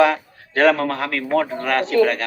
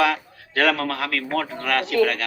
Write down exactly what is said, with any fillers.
dalam memahami moderasi beragama.